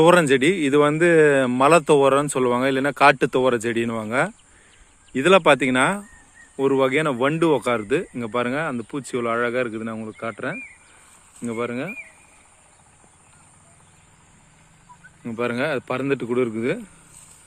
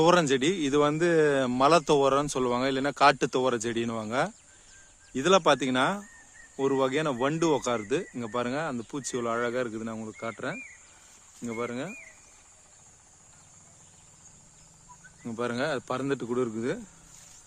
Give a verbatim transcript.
துவரம் செடி. இது வந்து மலை துவரன்னு சொல்லுவாங்க, இல்லைன்னா காட்டு துவர செடின்னுவாங்க. இதில் பார்த்தீங்கன்னா ஒரு வகையான வண்டு உக்காருது. இங்கே பாருங்கள், அந்த பூச்சி இவ்வளோ அழகாக இருக்குது, நான் உங்களுக்கு காட்டுறேன். இங்கே பாருங்கள், இங்கே பாருங்கள், அது பறந்துட்டு கூட இருக்குது.